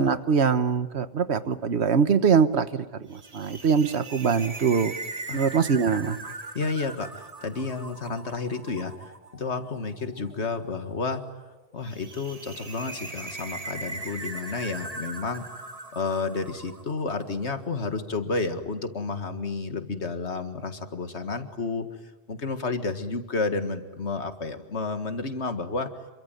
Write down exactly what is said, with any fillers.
Aku yang ke berapa ya, aku lupa juga ya, mungkin itu yang terakhir kali, Mas. Nah, itu yang bisa aku bantu. Menurut Mas gimana? Iya iya, Kak. Tadi yang saran terakhir itu ya, itu aku mikir juga bahwa, wah itu cocok banget sih, Kak, sama keadaanku di mana ya memang, eee, dari situ artinya aku harus coba ya untuk memahami lebih dalam rasa kebosananku, mungkin memvalidasi juga dan men me apa ya, me menerima bahwa